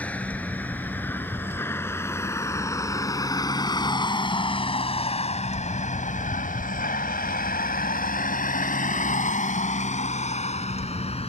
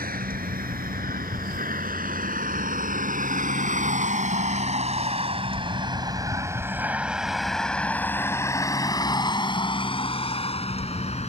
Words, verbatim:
(no speech)